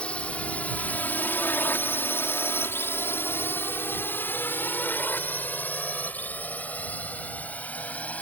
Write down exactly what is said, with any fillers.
(no speech)